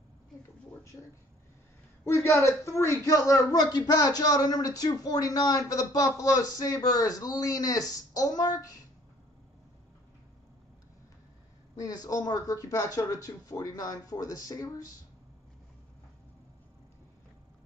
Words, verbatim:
We've got a three-color rookie patch auto number to two forty-nine for the Buffalo Sabres, Linus Ullmark. Linus Ullmark, rookie patch auto two forty-nine for the Sabres.